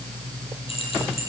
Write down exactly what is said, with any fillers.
(no speech)